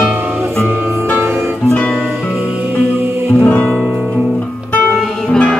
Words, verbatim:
(no speech)